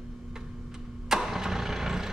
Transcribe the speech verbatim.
(no speech)